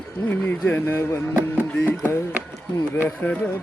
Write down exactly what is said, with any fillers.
മുനിജനവന്ദിത Murahara